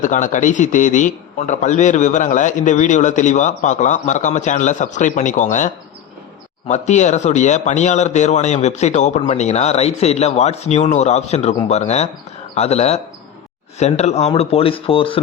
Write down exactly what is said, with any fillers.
அதுக்கான கடைசி தேதி போன்ற பல்வேறு விவரங்களை இந்த வீடியோவில் தெளிவாக பார்க்கலாம். மறக்காமல் சேனலை சப்ஸ்கிரைப் பண்ணிக்கோங்க. மத்திய அரசுடைய பணியாளர் தேர்வாணையம் வெப்சைட்டை ஓப்பன் பண்ணிங்கன்னா ரைட் சைடில் வாட்ஸ் நியூன்னு ஒரு ஆப்ஷன் இருக்கும் பாருங்கள். அதில் சென்ட்ரல் ஆர்ம்டு போலீஸ் ஃபோர்ஸ்